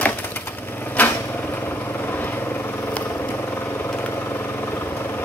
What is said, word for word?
(no speech)